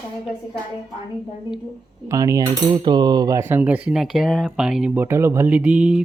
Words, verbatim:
પાણી આવી ગયું તો વાસણ ઘસી નાખ્યા, પાણીની બોટલો ભરી લીધી.